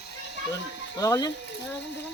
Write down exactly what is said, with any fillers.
Wala ka dyan?